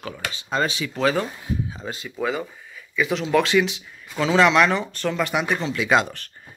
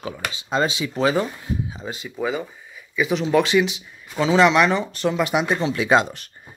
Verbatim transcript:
colores. A ver si puedo, a ver si puedo, que estos unboxings con una mano son bastante complicados.